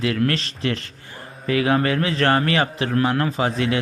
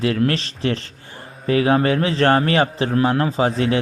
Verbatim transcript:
bildirmiştir. Peygamberimiz cami yaptırmanın fazileti